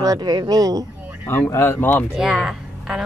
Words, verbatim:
would for me. Um, uh, mom too. Yeah.